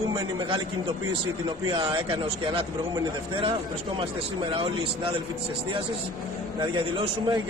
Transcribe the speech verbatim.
Η μεγάλη κινητοποίηση την οποία έκανε ο Σκιανά την προηγούμενη Δευτέρα. Βρισκόμαστε σήμερα όλοι οι συνάδελφοι της εστίασης να διαδηλώσουμε